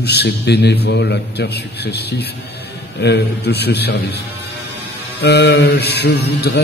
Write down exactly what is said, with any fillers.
tous ces bénévoles, acteurs successifs euh, de ce service. Euh, je voudrais